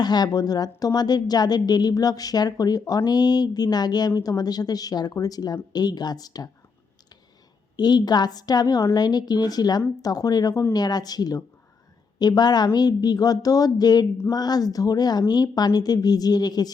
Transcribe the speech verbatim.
হ্যাঁ বন্ধুরা, তোমাদের যাদের ডেলি ব্লগ শেয়ার করি, অনেক দিন আগে আমি তোমাদের সাথে শেয়ার করেছিলাম এই গাছটা। এই গাছটা আমি অনলাইনে কিনেছিলাম, তখন এরকম ন্যাড়া ছিল। এবার আমি বিগত দেড় মাস ধরে আমি পানিতে ভিজিয়ে রেখেছি।